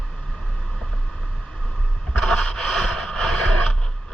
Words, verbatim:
(no speech)